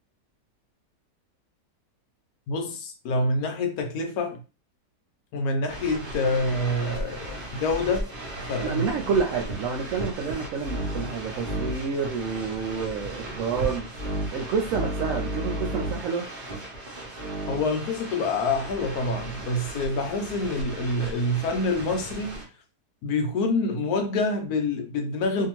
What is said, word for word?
بص، لو من ناحية تكلفة ومن ناحية آه، جودة، لا من ناحية كل حاجة. لو هنتكلم خلينا نتكلم من كل حاجة، تصوير وإخراج، القصة نفسها بتشوف القصة نفسها حلوة. هو القصة تبقى حلوة طبعا، بس بحس إن ال- ال- الفن المصري بيكون موجه بال- بالدماغ